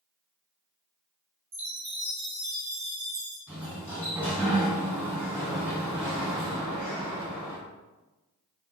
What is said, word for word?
(no speech)